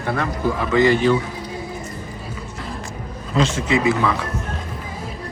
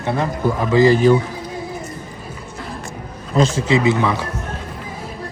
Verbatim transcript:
канапку, аби я їв ось такий бігмак.